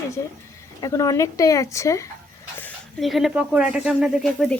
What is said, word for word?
এই যে এখন অনেকটাই আছে। এখানে পকোড়াটাকে আপনাদেরকে একবার